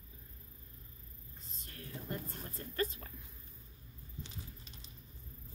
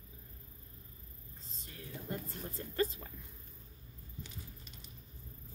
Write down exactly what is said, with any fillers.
So let's see what's in this one.